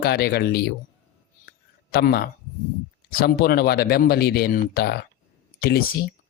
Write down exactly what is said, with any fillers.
ಕಾರ್ಯಗಳಲ್ಲಿಯೂ ತಮ್ಮ ಸಂಪೂರ್ಣವಾದ ಬೆಂಬಲ ಇದೆ ಅಂತ ತಿಳಿಸಿ